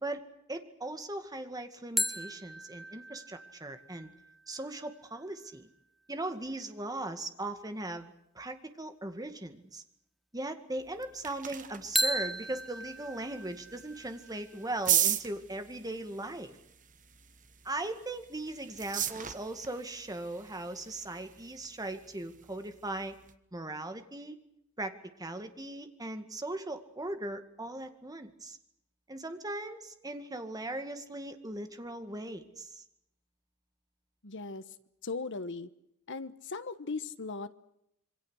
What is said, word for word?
But it also highlights limitations in infrastructure and social policy. You know, these laws often have practical origins, yet they end up sounding absurd because the legal language doesn't translate well into everyday life. I think these examples also show how societies try to codify morality, practicality, and social order all at once, and sometimes in hilariously literal ways. Yes, totally. And some of these laws